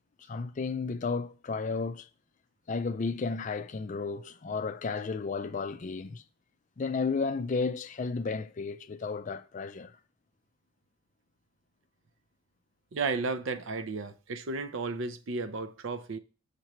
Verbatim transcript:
Something without tryouts, like a weekend hiking groups or a casual volleyball games. Then everyone gets health benefits without that pressure. Yeah, I love that idea. It shouldn't always be about trophy.